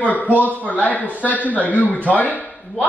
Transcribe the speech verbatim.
For quotes for life will set you like you retarded? What?